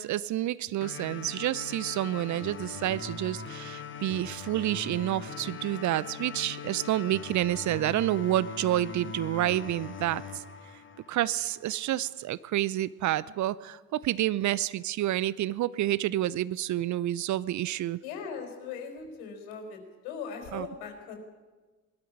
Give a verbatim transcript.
it makes no sense. You just see someone and just decide to just be foolish enough to do that, which is not making any sense. I don't know what joy they derive in that because it's just a crazy part. But hope he didn't mess with you or anything. Hope your H O D was able to, you know, resolve the issue. Yes, we were able to resolve it. Though I Oh, felt bad because